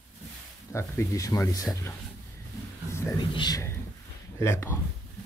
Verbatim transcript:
Tak widzisz, Maliserlo. Tak widzisz. Lepo.